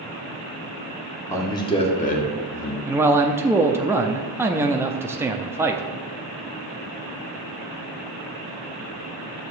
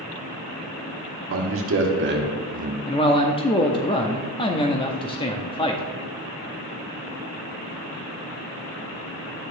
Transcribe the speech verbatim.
on his deathbed. And while I'm too old to run, I'm young enough to stand and fight.